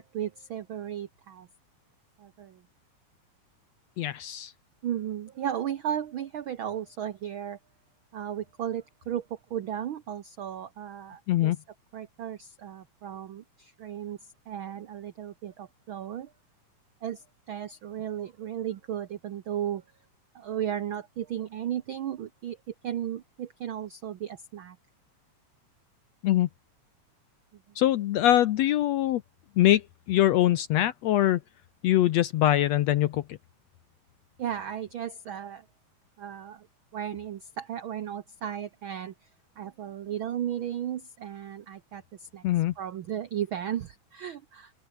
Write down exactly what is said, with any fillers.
with savory taste. Savory. Yes. Hmm. Yeah, we have we have it also here. Uh, we call it kerupuk udang. Also, uh, Mm-hmm. is a crackers uh, from shrimps and a little bit of flour. It's tastes really really good. Even though uh, we are not eating anything, it, it can it can also be a snack. Mm-hmm. Mhm. So, uh, do you make your own snack, or you just buy it and then you cook it? Yeah, I just uh, uh, went inside, went outside, and I have a little meetings, and I got the snacks Mm-hmm. from the event.